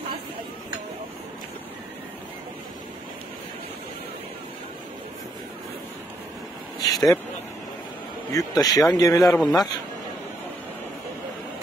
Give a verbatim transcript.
İşte hep yük taşıyan gemiler bunlar.